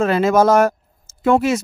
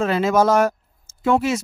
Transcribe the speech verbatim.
रहने वाला है, क्योंकि इस